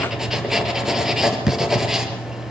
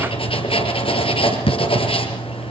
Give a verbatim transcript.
(no speech)